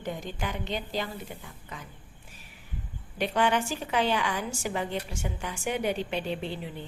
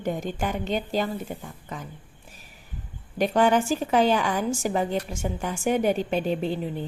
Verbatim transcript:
dari target yang ditetapkan. Deklarasi kekayaan sebagai persentase dari P D B Indonesia